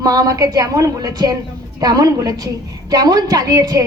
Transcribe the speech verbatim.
মা আমাকে যেমন বলেছেন তেমন বলেছি, যেমন চালিয়েছে